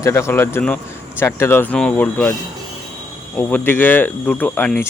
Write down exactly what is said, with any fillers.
যেটা খোলার জন্য চারটে দশ নম্বর বল্টু আছে, উপর দিকে দুটো আর নিচে